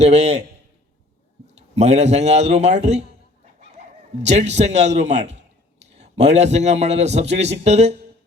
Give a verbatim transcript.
ತೇವೆ ಮಹಿಳಾ ಸಂಘ ಆದರೂ ಮಾಡಿರಿ, ಜೆಂಟ್ಸ್ ಸಂಘ ಆದರೂ ಮಾಡಿರಿ. ಮಹಿಳಾ ಸಂಘ ಮಾಡಿದ್ರೆ ಸಬ್ಸಿಡಿ ಸಿಗ್ತದೆ,